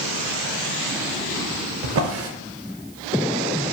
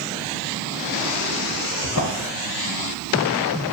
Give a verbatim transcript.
(no speech)